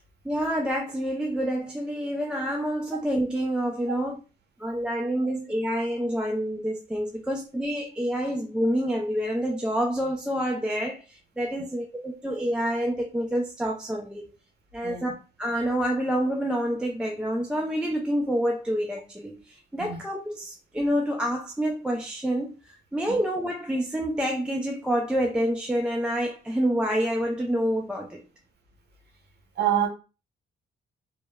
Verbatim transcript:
Yeah, that's really good. Actually, even I'm also thinking of, you know, uh, learning this A I and join these things because today A I is booming everywhere and the jobs also are there that is related to A I and technical stuffs only. As Yeah. I uh, know, I belong from a non-tech background, so I'm really looking forward to it actually. That comes, you know, to ask me a question. May I know what recent tech gadget caught your attention and I and why? I want to know about it.